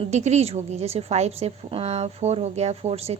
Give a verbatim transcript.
decrease होगी, जैसे five से फोर हो गया, फोर से